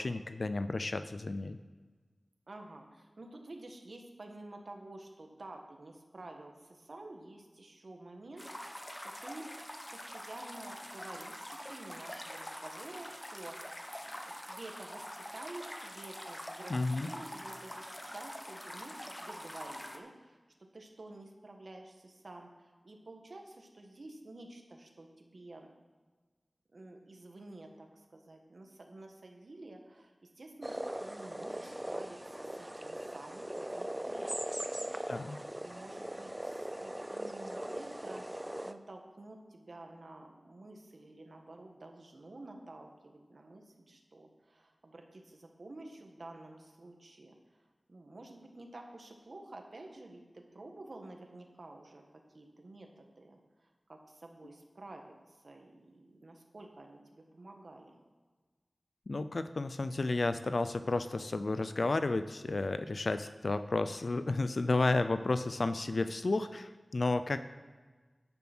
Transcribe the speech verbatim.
вообще никогда не обращаться за ней. Ага. Ну, тут, видишь, есть помимо того, что да, ты не справился сам, есть еще момент, что ты постоянно говоришь, упоминаешь в разговорах, что тебе это воспитали, тебе это Мгм. взрастили, тебе это воспитали, что тебе говорили, что ты что не справляешься сам. И получается, что здесь нечто, что тебе м, извне, так сказать, наса- насадили, естественно, что ты не можешь справиться с этим сам, и Да. может быть, именно это натолкнет тебя на мысль или наоборот должно наталкивать на мысль, что обратиться за помощью в данном случае, ну, может быть, не так уж и плохо. Опять же, ведь ты пробовал наверняка уже какие-то методы, как с собой справиться и насколько они тебе помогали. Ну, как-то на самом деле я старался просто с собой разговаривать, э, решать этот вопрос, задавая вопросы сам себе вслух, но как